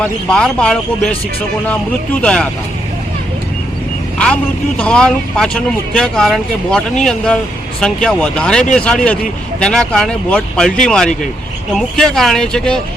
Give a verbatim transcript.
માંથી બાર બાળકો બે શિક્ષકોના મૃત્યુ થયા હતા। આ મૃત્યુ થવાનું પાછળનું મુખ્ય કારણ કે બોટની અંદર સંખ્યા વધારે બેસાડી હતી, તેના કારણે બોટ પલટી મારી ગઈ। મુખ્ય કારણ એ છે કે